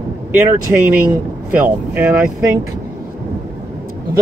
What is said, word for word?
entertaining film. And I think